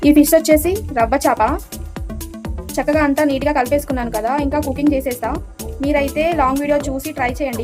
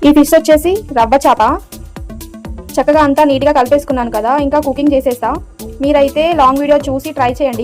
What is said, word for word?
ఈ ఫిష్ వచ్చేసి రవ్వ చేప. చక్కగా అంతా నీట్గా కలిపేసుకున్నాను కదా, ఇంకా కుకింగ్ చేసేస్తా. మీరైతే లాంగ్ వీడియో చూసి ట్రై చేయండి.